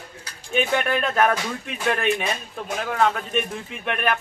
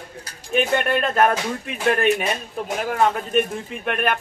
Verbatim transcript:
এই ব্যাটারিটা যারা দুই পিস ব্যাটারি নেন, তো মনে করেন আমরা যদি দুই পিস ব্যাটারি